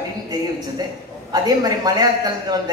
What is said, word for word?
தெரிய வச்சது. அதே மாதிரி மலையாளத்திலிருந்து வந்த